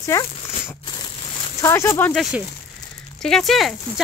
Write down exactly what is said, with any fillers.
ছয়শো পঞ্চাশে, ঠিক আছে।